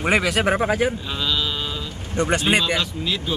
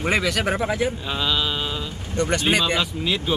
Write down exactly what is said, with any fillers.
Mulai biasanya berapa Kak John? Uh, dua belas menit ya? lima belas menit,